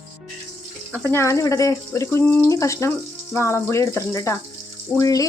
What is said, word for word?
അപ്പം ഞാനിവിടെ ഒരു കുഞ്ഞു കഷ്ണം വാളംപുളി എടുത്തിട്ടുണ്ട് കേട്ടോ. ഉള്ളി